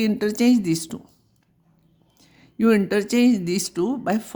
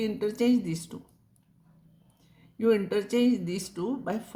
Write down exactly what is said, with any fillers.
interchange these two. You interchange these two by